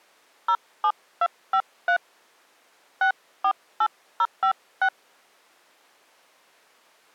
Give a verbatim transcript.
(no speech)